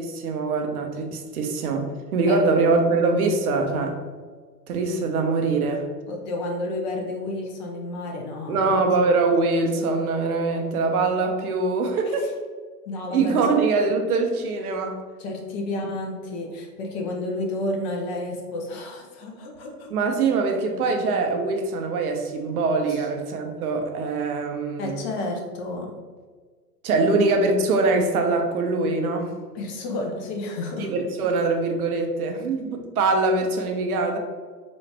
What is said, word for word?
Tristissimo, guarda, tristissimo. Mi ricordo la prima volta che l'ho vista, cioè, triste da morire. Oddio, quando lui perde Wilson in mare, no. No, povero Wilson, veramente, la palla più No, vabbè, iconica di tutto il cinema. certi pianti, perché quando lui torna e lei è sposata. Ma sì, ma perché poi, cioè, Wilson poi è simbolica, nel senso, ehm, Eh certo, cioè, l'unica persona che sta là con lui, no? persona, sì. Di persona, tra virgolette, palla personificata.